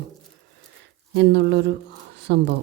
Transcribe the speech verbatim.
എന്നുള്ളൊരു സംഭവം.